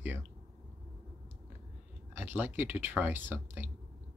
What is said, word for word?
you. I'd like you to try something